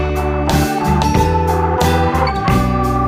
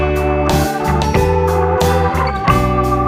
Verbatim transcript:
(no speech)